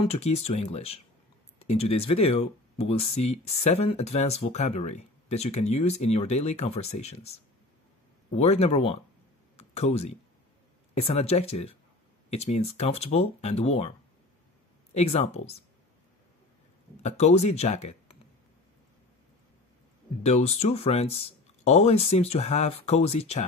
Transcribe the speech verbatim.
Welcome to Keys to English. In today's video, we will see seven advanced vocabulary that you can use in your daily conversations. Word number one, cozy. It's an adjective. It means comfortable and warm. Examples: a cozy jacket. Those two friends always seem to have cozy chats.